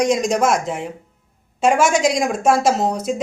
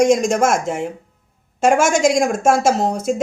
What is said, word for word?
ఎనిమిదవ అధ్యాయం. తర్వాత జరిగిన వృత్తాంతము సిద్ధ